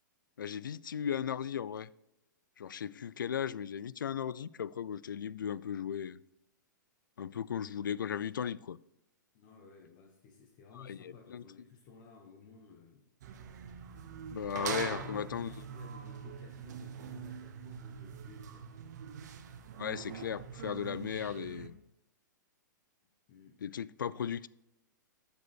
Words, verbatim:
Bah, j'ai vite eu un ordi en vrai. Genre, je sais plus quel âge, mais j'ai vite eu un ordi, puis après, bah, j'étais libre de un peu jouer, euh, un peu quand je voulais, quand j'avais du temps libre, quoi. Ah ouais, bah, c'était c'était vraiment Ouais, il y avait sympa plein quand de on avait tout trucs. ce temps-là, au moins. euh, Bah ouais, alors qu'on m'attend. On se retrouvait avec des potes à fond, à, à trop jouer, quoi. Ouais, c'est clair, pour faire de la merde et Mm. des trucs pas productifs.